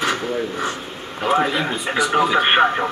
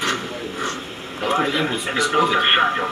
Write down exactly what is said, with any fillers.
Откуда импульс исходит?